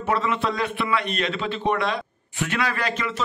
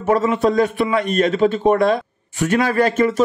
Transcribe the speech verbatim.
బురదను చల్లేస్తున్న ఈ అధిపతి కూడా సుజనా వ్యాఖ్యలతో